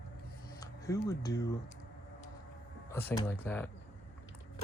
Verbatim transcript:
Who would do a thing like that?